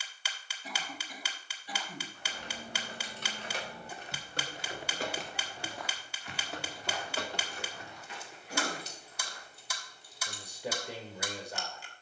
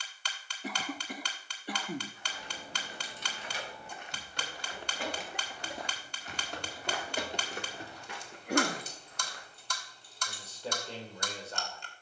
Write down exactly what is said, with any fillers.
There's a Step Dame Reyes eye.